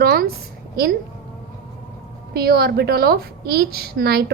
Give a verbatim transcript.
electrons in p orbital of each nitrogen